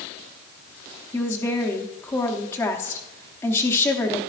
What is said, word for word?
He was very poorly dressed, and she shivered at